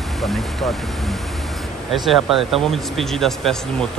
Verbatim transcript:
Equipamento top aqui. É isso aí, rapaziada. Então vamos me despedir das peças do motor.